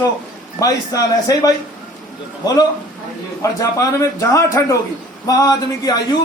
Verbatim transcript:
तो बाईस साल ऐसे ही भाई बोलो। और जापान में जहाँ ठंड होगी वहाँ आदमी की आयु